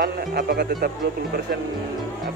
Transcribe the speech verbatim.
Apakah tetap dua puluh persen